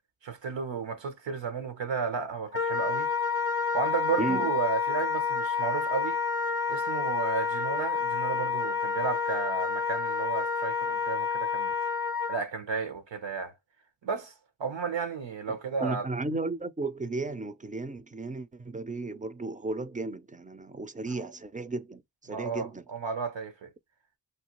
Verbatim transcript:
شفت له ماتشات كتير زمان وكده، لا هو كان حلو قوي. وعندك برضو مم. آه، في لعيب بس مش معروف قوي، اسمه آه، جينولا. جينولا برضو كان بيلعب كمكان اللي هو سترايكر قدامه كده، كان لا كان رايق وكده يعني. بس عموما يعني لو انا كده. انا عايز اقول لك، وكيليان وكيليان كيليان امبابي برضو هو الواد جامد يعني، انا وسريع سريع جدا ما سريع اه جدا. هو مع الوقت هيفرق.